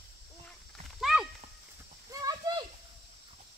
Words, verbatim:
Này, này anh chị.